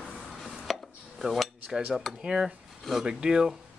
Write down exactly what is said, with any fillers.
Go line these guys up in here. No big deal.